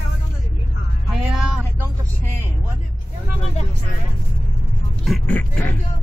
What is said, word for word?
係啊，係當作車，或者啱啱就行。